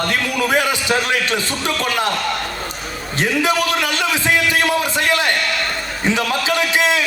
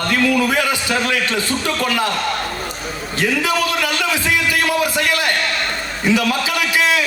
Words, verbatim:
பதிமூணு பேரை ஸ்டெர்லைட்ல சுட்டு கொண்டார். எந்த ஒரு நல்ல விஷயத்தையும் அவர் செய்யல. இந்த மக்களுக்கு